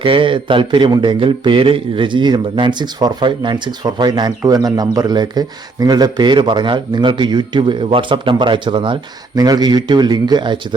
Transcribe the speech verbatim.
ഒക്കെ താല്പര്യമുണ്ടെങ്കിൽ പേര് register number nine six four five nine six four five nine to എന്ന നമ്പറിലേക്ക് നിങ്ങളുടെ പേര് പറഞ്ഞാൽ നിങ്ങൾക്ക് യൂട്യൂബ് വാട്സാപ്പ് നമ്പർ അയച്ചു തന്നാൽ നിങ്ങൾക്ക് യൂട്യൂബ് ലിങ്ക് അയച്ചു